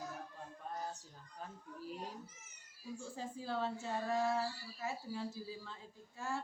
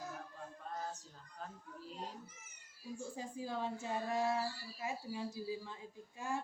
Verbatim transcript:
Tidak apa-apa, silahkan Bu Im. Untuk sesi wawancara terkait dengan dilema etika